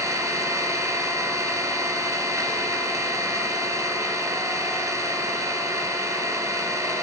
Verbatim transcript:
(no speech)